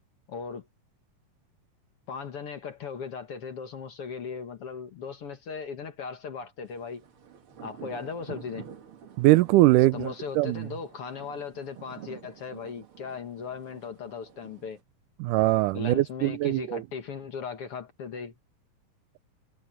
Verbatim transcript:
और पांच जने इकट्ठे होके जाते थे दो समोसे के लिए, मतलब दो समोसे इतने प्यार से बांटते थे भाई। आपको याद है वो सब चीजें? बिल्कुल एक समोसे होते एकदम। थे दो, खाने वाले होते थे पांच या छह भाई, क्या एंजॉयमेंट होता था उस टाइम पे। हाँ मेरे लंच स्कूल में में किसी भी का है। टिफिन चुरा के खाते थे।